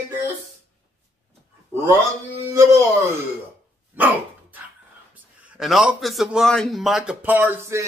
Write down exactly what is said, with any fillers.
this. Run the ball multiple times. An offensive line, Micah Parsons.